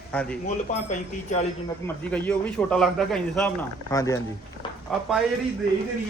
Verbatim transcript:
ਹਾਂਜੀ ਮੁੱਲ ਭਾਵੇਂ ਪੈਂਤੀ ਚਾਲੀ ਜਿੰਨਾ ਕੁ ਮਰਜ਼ੀ ਕਹੀਏ ਉਹ ਵੀ ਛੋਟਾ ਲੱਗਦਾ ਗਾਂ ਦੇ ਹਿਸਾਬ ਨਾਲ। ਹਾਂਜੀ ਹਾਂਜੀ ਆਪਾਂ ਇਹ ਜਿਹੜੀ ਦੇਈ ਦੇਣੀ